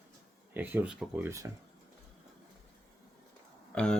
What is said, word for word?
як я успокоюся.